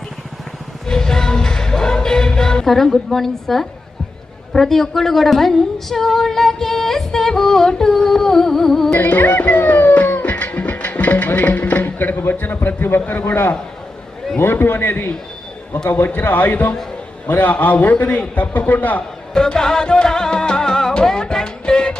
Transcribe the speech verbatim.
Good morning sir. ప్రతి ఒక్కళ్ళు కూడా మంచోళ్ళకేస్తే ఓటు. మరి ఇక్కడికి వచ్చిన ప్రతి ఒక్కరు కూడా ఓటు అనేది ఒక వజ్ర ఆయుధం. మరి ఆ ఓటుని తప్పకుండా